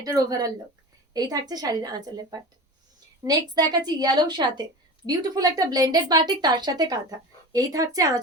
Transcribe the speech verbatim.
এটার overall look. এই থাকছে শাড়ির আঁচলের পাট। নেক্সট দেখাচ্ছি ইয়েলোর সাথে বিউটিফুল একটা ব্লেন্ডেড বাটিক, তার সাথে কাঁথা। এই থাকছে